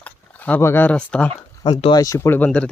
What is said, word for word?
हा बघा रस्ता आणि तो आहे चिपळूण बंदर.